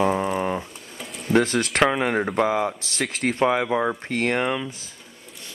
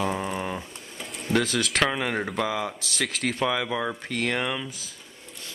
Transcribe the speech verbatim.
Uh, this is turning at about sixty-five R P Ms.